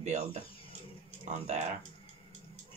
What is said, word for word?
build on there.